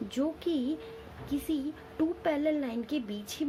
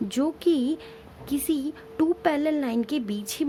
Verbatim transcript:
जो कि किसी टू पैरेलल लाइन के बीच ही